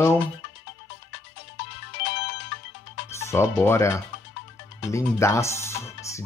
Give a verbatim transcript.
Então, só bora. Lindaço.